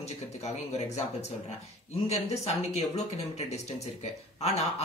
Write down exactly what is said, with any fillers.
புரிஞ்சுக்கிறதுக்காக இங்க ஒரு எக்ஸாம்பிள் சொல்றேன். இங்க இருந்து சன்னுக்கு எவ்வளவு கிலோமீட்டர் டிஸ்டன்ஸ் இருக்கு, ஆனா